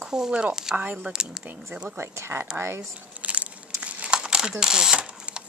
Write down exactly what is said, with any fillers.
cool little eye looking things. They look like cat eyes. So those are